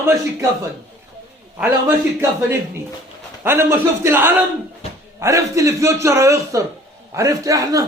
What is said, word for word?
قماش الكفن على قماش الكفن ابني. انا لما شفت العلم عرفت اللي فيوتشر هيخسر، عرفت احنا